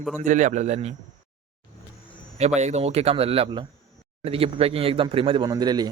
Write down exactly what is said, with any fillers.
बनवून दिलेली आपल्याला त्यांनी. हे बाई एकदम ओके काम झालेलं आहे आपलं. गिफ्ट पॅकिंग एकदम फ्रीमध्ये बनवून दिलेली आहे.